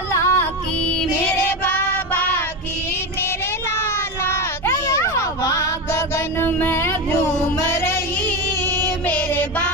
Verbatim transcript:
की मेरे बाबा की मेरे लाला की हवा गगन में घूम रही मेरे बाबा